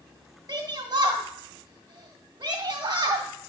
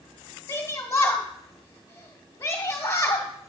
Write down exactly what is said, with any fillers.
Leave me alone! Leave me alone!